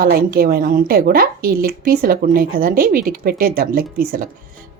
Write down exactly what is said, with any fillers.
అలా ఇంకేమైనా ఉంటే కూడా ఈ లెగ్ పీసులకు ఉన్నాయి కదండి, వీటికి పెట్టేద్దాం. లెగ్ పీసులకు